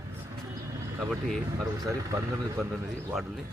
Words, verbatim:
కాబట్టి మరొకసారి పంతొమ్మిది పంతొమ్మిది వార్డుల్ని